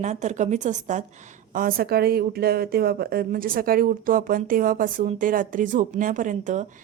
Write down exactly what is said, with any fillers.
ना तर कमीच असतात। सकाळी उठल्या तेव्हा म्हणजे सकाळी उठतो आपण तेव्हापासून ते रात्री झोपण्यापर्यंत